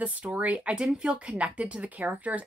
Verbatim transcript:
the story. I didn't feel connected to the characters